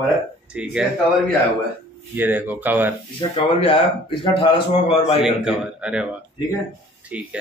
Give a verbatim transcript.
ठीक है, कवर भी आया हुआ है, ये देखो कवर, इसका कवर भी आया, इसका अठारह सौ का कवर, बाइक कवर, अरे वाह, ठीक है ठीक है।